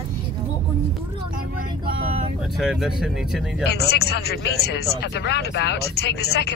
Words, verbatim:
अच्छा इधर से नीचे नहीं जाना। In six hundred meters at the roundabout, take the second